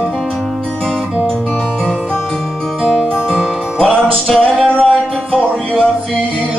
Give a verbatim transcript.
When I'm standing right before you, I feel